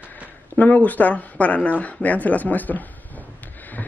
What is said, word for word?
No me gustaron para nada. Vean, se las muestro.